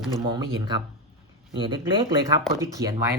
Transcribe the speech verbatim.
หนูมองไม่เห็นครับนี่เล็กๆเลยครับเขาจะเขียนไว้